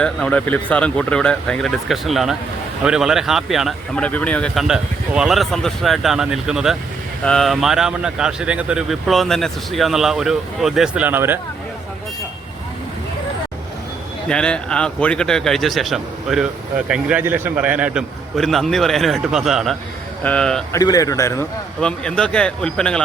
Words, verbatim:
നമ്മുടെ ഫിലിപ്പ് സാറും കൂട്ടരും ഇവിടെ ഭയങ്കര ഡിസ്കഷനിലാണ്. അവർ വളരെ ഹാപ്പിയാണ്. നമ്മുടെ വിപണിയൊക്കെ കണ്ട് വളരെ സന്തുഷ്ടരായിട്ടാണ് നിൽക്കുന്നത്. മാരാമണ്ണ് കാർഷിക രംഗത്തൊരു വിപ്ലവം തന്നെ സൃഷ്ടിക്കുക എന്നുള്ള ഒരു ഉദ്ദേശത്തിലാണ് അവർ. ഞാൻ ആ കോഴിക്കട്ടയൊക്കെ കഴിച്ച ശേഷം ഒരു കൺഗ്രാജുലേഷൻ പറയാനായിട്ടും ഒരു നന്ദി പറയാനായിട്ടും അതാണ്. അടിപൊളിയായിട്ടുണ്ടായിരുന്നു. അപ്പം എന്തൊക്കെ ഉൽപ്പന്നങ്ങളാണ്